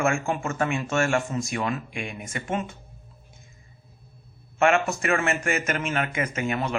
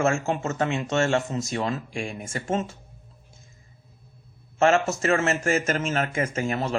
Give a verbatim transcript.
el comportamiento de la función en ese punto, para posteriormente determinar que teníamos